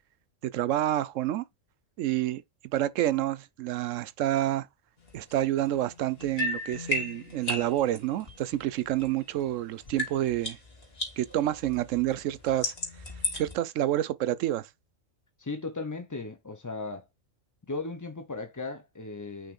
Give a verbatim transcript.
de trabajo, ¿no? Y, y para qué, ¿no? La está, está ayudando bastante en lo que es el, en las labores, ¿no? Está simplificando mucho los tiempos de, que tomas en atender ciertas, ciertas labores operativas. Sí, totalmente. O sea, yo de un tiempo para acá, eh,